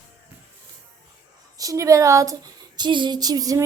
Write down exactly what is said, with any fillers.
Şimdi ben rahat çiz, çizimi